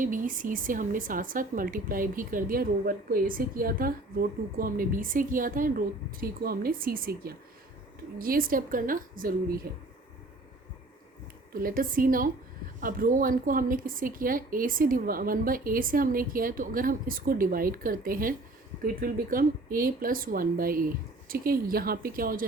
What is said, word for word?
A B C से हमने साथ साथ मल्टीप्लाई भी कर दिया। रो वन को ए से किया था, रो टू को हमने बी से किया था एंड रो थ्री को हमने सी से किया। तो ये स्टेप करना ज़रूरी है। तो लेट अस सी नाउ। अब रो वन को हमने किससे किया है, ए से, वन बाय ए से हमने किया है। तो अगर हम इसको डिवाइड करते हैं तो it will become a plus one by ए। ठीक है, यहाँ पे क्या हो जाएगा,